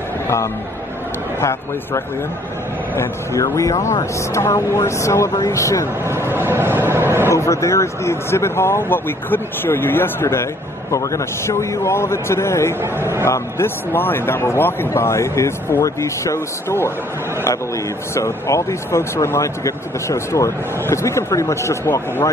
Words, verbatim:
um, pathways directly in. And here we are, Star Wars Celebration. Over there is the exhibit hall, what we couldn't show you yesterday, but we're going to show you all of it today. Um, this line that we're walking by is for the show store, I believe. So all these folks are in line to get into the show store, because we can pretty much just walk right